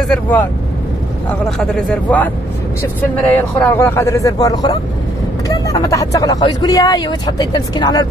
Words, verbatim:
ريزرفوار اغلق هذا الريزرفوار. شفت في المرايه الاخرى اغلق هذا الريزرفوار الاخرى، قلت لها لا ما طاحت تغلق. تقول لي ها هي وتحط يدها مسكينه على